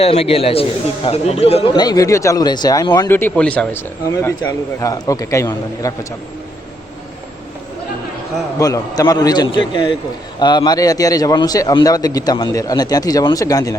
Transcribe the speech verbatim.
અમે ગયેલા છીએ. નહીં, વિડીયો ચાલુ રહેશે. આઈ એમ ઓન ડ્યુટી, પોલીસ આવે છે. અમે બી ચાલુ રાખીએ. હા, ઓકે, કંઈ વાંધો નહીં, રાખો ચાલો. બોલો તમારું રીઝન છે? મારે અત્યારે જવાનું છે અમદાવાદ ગીતા મંદિર અને ત્યાંથી જવાનું છે ગાંધીનગર.